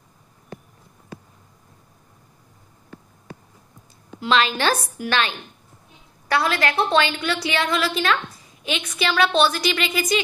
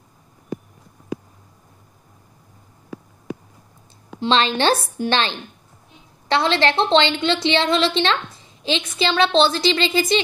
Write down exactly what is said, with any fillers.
Minus nine. তাহলে দেখো পয়েন্টগুলো ক্লিয়ার হলো কিনা। এক্স কে আমরা পজিটিভ রেখেছি,